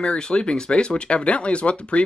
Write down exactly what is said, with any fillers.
primary sleeping space, which evidently is what the previous